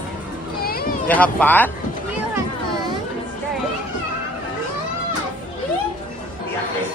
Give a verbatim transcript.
You have fun? You have fun.